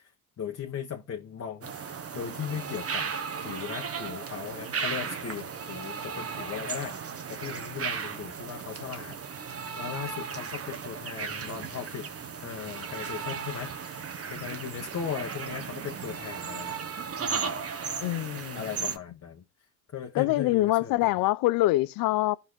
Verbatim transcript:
โดยที่ไม่จำเป็นมองโดยที่ไม่เกี่ยวกับผิวนะผิวเขานะเขาเรียกสกิลผิวจะเป็นผิวอะไรก็ได้แต่ที่ที่เราดูที่ว่าเขาชอบแล้วล่าสุดเขาก็เป็นตัวแทนนอนพอฟิตเอ่อไทยเซชั่นใช่ไหมเป็นการยูเนสโกอะไรพวกนี้เขาก็เป็นตัวแทนอะไรประมาณนั้นก็จริงๆมันแสดงว่าคุณหลุยชอบ